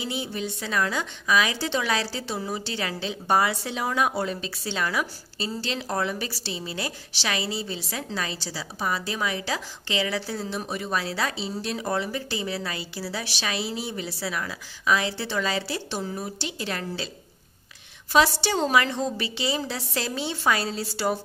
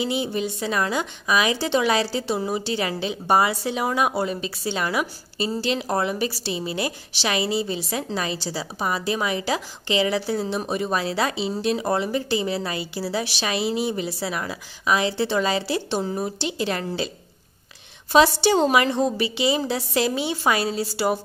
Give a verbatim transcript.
ഡൊമീനി Wilson ആണ് ആയിരത്തി തൊള്ളായിരത്തി തൊണ്ണൂറ്റി രണ്ടിൽ ബാഴ്സലോണ ഒളിമ്പിക്സിലാണ് ഇന്ത്യൻ ഒളിമ്പിക്സ് ടീമിനെ ഷൈനി വിൽസൺ നയിച്ചത്. അപ്പോൾ ആദ്യമായിട്ട് കേരളത്തിൽ നിന്നും ഒരു വനിത ഇന്ത്യൻ ഒളിമ്പിക് ടീമിനെ നയിക്കുന്നത് ഷൈനി വിൽസൺ ആണ് ആയിരത്തി തൊള്ളായിരത്തി തൊണ്ണൂറ്റി രണ്ടിൽ. First woman who became the semi-finalist of